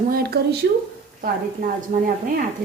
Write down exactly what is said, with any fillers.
હું એડ કરીશું. તો આ રીતના અજમાને આપણે હાથે